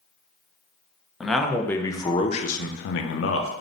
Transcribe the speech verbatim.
An animal may be ferocious and cunning enough,